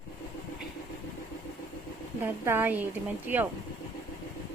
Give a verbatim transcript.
Da dai di maggiore